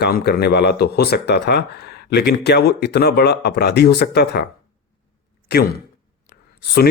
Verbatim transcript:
काम करने वाला तो हो सकता था, लेकिन क्या वो इतना बड़ा अपराधी हो सकता था? क्यों? सुनिए